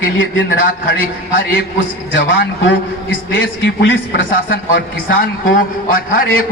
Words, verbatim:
के लिए दिन रात खड़े हर एक उस जवान को, इस देश की पुलिस प्रशासन और किसान को और हर एक